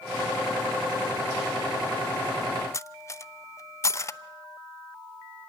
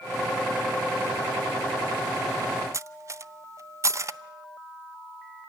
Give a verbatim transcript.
(no speech)